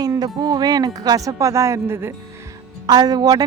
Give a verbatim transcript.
இந்த பூவே எனக்கு கசப்பாக தான் இருந்தது. அது உடனே